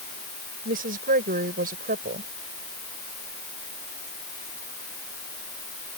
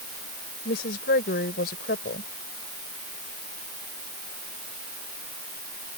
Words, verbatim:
Missus Gregory was a cripple.